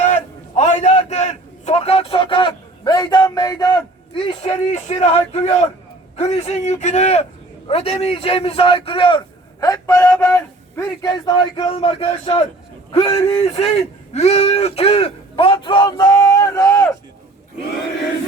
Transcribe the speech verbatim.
Aylardır sokak sokak, meydan meydan, iş yeri iş yeri haykırıyor. Krizin yükünü ödemeyeceğimizi haykırıyor. Hep beraber bir kez daha haykıralım arkadaşlar. Krizin yükü patronlara!